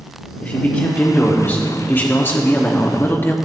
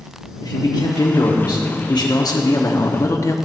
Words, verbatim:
If he be kept indoors, he should also be allowed a little daylight.